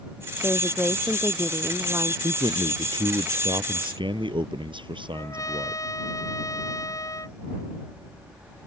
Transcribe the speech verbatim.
There was a grace and dignity in the line. Frequently, the two would stop and scan the openings for signs of life.